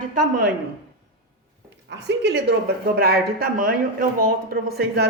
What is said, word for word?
de tamanho. Assim que ele dobrar de tamanho, eu volto para vocês darem